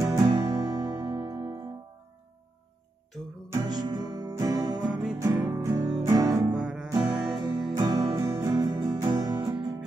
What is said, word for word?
তো আসবো আমি তো পাড়ায়,